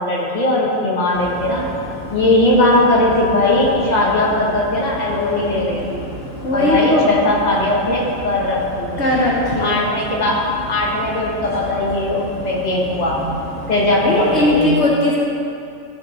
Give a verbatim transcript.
लड़की और उसकी माँ देखते ना ये ये काम कर रही थी भाई, शादियाँ कर करके ना एल्बम ले रही थी भाई, छह सात शादियाँ अपने कर रखी कर रखी आठवें के बाद आठवें में उसका पता नहीं ये उसमें गेम हुआ फिर जाके इनकी खुद की